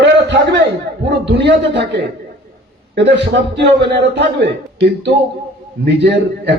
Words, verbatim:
এরা থাকবে, পুরো দুনিয়াতে থাকে, এদের সমাপ্তি হবে না, এরা থাকবে, কিন্তু নিজের